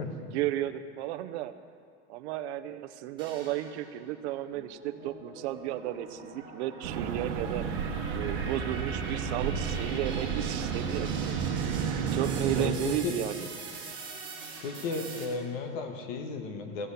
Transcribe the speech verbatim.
görüyorduk falan da ama yani aslında olayın kökünde tamamen işte toplumsal bir adaletsizlik ve çürüyen ya da e, bozulmuş bir sağlık sistemi ve emekli sistemi. Çok eğlenceliydi yani. Peki e, Mehmet abi şey izledin mi?